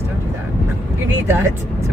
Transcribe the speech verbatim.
Don't do that. You need that to